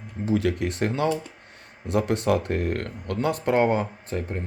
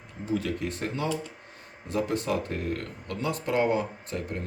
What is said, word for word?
будь-який сигнал, записати одна справа, цей приймає